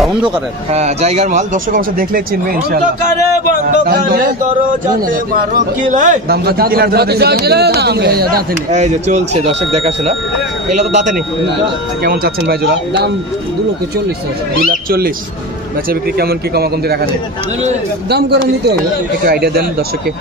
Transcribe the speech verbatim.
অন্ধকারে হ্যাঁ জায়গার মাল দর্শক অবশ্য দেখলে চিনবে ইনশাআল্লাহ। অন্ধকারে বন্ধ করে দরজাতে মারো কিলে দাম কত কিনার দাঁতে এই যে চলছে দর্শক দেখাশোনা। এগুলো তো দাঁতে নেই। কেমন চাচ্ছেন ভাই জোড়া? দাম দুই লক্ষ চল্লিশ দুই লাখ চল্লিশ। বেচা বিক্রি কেমন কি কমাকমতি রাখা যায়? দাম করে নিতে হবে, একটু আইডিয়া দেন দর্শককে।